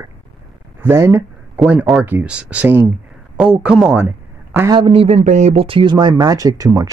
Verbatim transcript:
Then Gwen argues, saying, "Oh, come on, I haven't even been able to use my magic too much